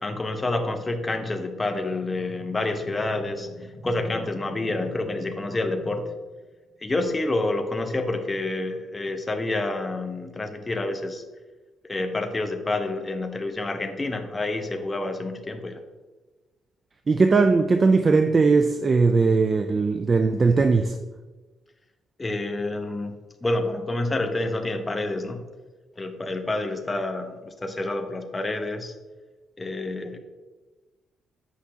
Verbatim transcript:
Han comenzado a construir canchas de pádel eh, en varias ciudades, cosa que antes no había, creo que ni se conocía el deporte. Y yo sí lo, lo conocía porque eh, sabía mm, transmitir a veces eh, partidos de pádel en la televisión argentina, ahí se jugaba hace mucho tiempo ya. ¿Y qué tan, qué tan diferente es eh, del, del- del tenis? Eh, bueno, para comenzar, el tenis no tiene paredes, ¿no? El, pa- el pádel está, está cerrado por las paredes. eh,